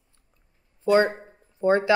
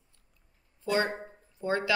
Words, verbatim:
Four, four